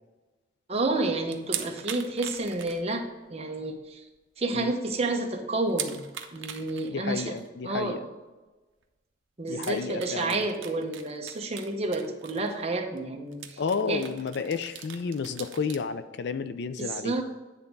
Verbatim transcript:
آه، يعني بتبقى في تحس إن لأ، يعني في إمم. حاجات كتير عايزة تتقوّم، يعني دي أنا ش حقيقة، دي حقيقة. آه. دي بالذات في حقيقة فعلًا. الإشاعات والسوشيال ميديا بقت كلّها في حياتنا يعني آه، أ وما بقاش في مصداقية على الكلام اللي بينزل عليها. بالضبط.